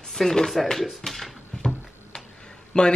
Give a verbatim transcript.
single Sages.